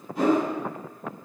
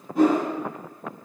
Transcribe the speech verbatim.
(no speech)